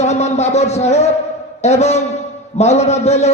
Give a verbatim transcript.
রহমান বাবর সাহেব এবং মাওলানা বেল